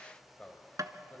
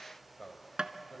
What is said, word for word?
So,